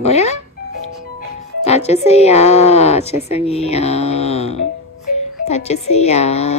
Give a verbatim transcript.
뭐야? 놔주세요. 죄송해요. 놔주세요.